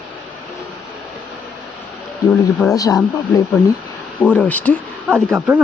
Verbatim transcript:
இவளுக்கு இப்போ தான் ஷாம்பு அப்ளை பண்ணி ஊற வச்சுட்டு அதுக்கப்புறம்